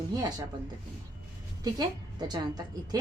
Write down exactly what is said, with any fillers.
ही अशा पद्धतीने, ठीक आहे. त्याच्यानंतर इथे